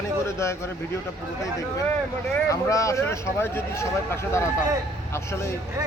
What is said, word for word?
করে দয়া করে ভিডিওটা পুরোটাই দেখবেন। আমরা আসলে সবাই যদি সবাই পাশে দাঁড়াতাম আসলে